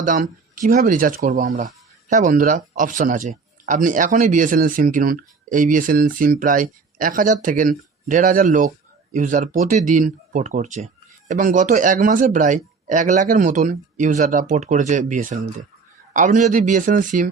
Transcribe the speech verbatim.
দাম কিভাবে রিচার্জ করব আমরা? হ্যাঁ বন্ধুরা, অপশান আছে। আপনি এখনই বিএসএনএল সিম কিনুন। এই বিএসএনএল সিম প্রায় এক হাজার থেকে দেড় হাজার লোক ইউজার প্রতিদিন পোর্ট করছে এবং গত এক মাসে প্রায় এক লাখের মতন ইউজাররা পোর্ট করেছে বিএসএনএলতে। আপনি যদি বিএসএনএল সিম